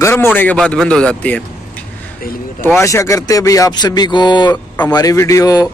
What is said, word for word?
गर्म होने के बाद बंद हो जाती है। तो आशा करते हैं भाई आप सभी को हमारी वीडियो